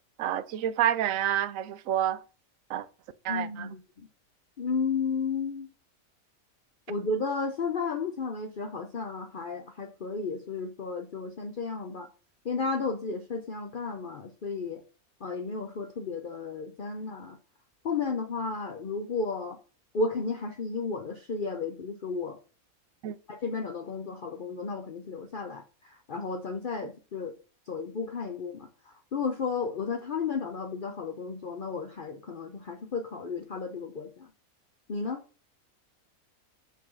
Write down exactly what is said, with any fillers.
呃继续发展呀，还是说呃怎么样呀？嗯嗯，我觉得现在目前为止好像还还可以，所以说就先这样吧。因为大家都有自己的事情要干嘛，所以呃也没有说特别的艰难。后面的话，如果我肯定还是以我的事业为主，就是我嗯在这边找到工作，好的工作，那我肯定是留下来，然后咱们再就是走一步看一步嘛。如果说我在他那边找到比较好的工作，那我还可能就还是会考虑他的这个国家。你呢？